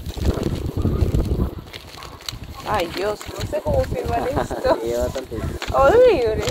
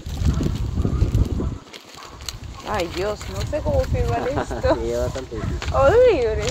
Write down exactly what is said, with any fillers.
Ay, Dios, no sé cómo filmar esto. Lleva tanto. Horrible.